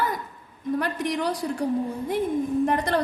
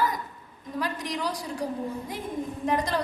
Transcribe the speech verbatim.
இந்த மாதிரி three rose இருக்கும்போது இந்த இடத்துல